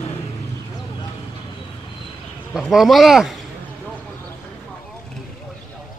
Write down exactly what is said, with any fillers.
Bak mamara.